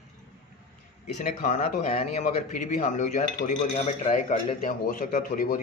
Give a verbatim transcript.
इसने खाना तो है नहीं, मगर फिर भी हम लोग जो है थोड़ी बहुत यहाँ पे ट्राई कर लेते हैं, हो सकता है थोड़ी बहुत